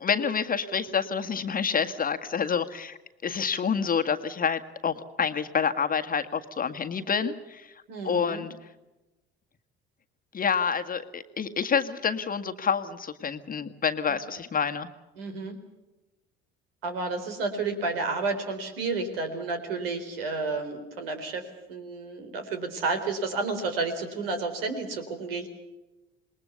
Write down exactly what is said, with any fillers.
Wenn du mir versprichst, dass du das nicht meinem Chef sagst. Also, es ist schon so, dass ich halt auch eigentlich bei der Arbeit halt oft so am Handy bin und Mhm. ja, also, i ich ich versuche dann schon so Pausen zu finden, wenn du weißt, was ich meine. Mhm. Aber das ist natürlich bei der Arbeit schon schwierig, da du natürlich, ähm, von deinem Chef, hm, dafür bezahlt wirst, was anderes wahrscheinlich zu tun, als aufs Handy zu gucken, gehe ich